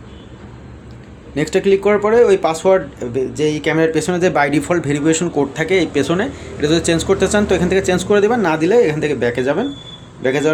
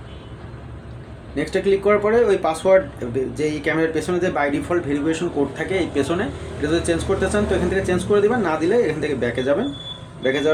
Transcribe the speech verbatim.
নেক্সটে ক্লিক করার পরে ওই পাসওয়ার্ড যে এই ক্যামেরার পেছনে যে বাই ডিফল্ট ভেরিফিকেশন কোড থাকে এই পেছনে, এটা যদি চেঞ্জ করতে চান তো এখান থেকে চেঞ্জ করে দেবেন, না দিলে এখান থেকে ব্যাকে যাবেন। ব্যাকে যাওয়ার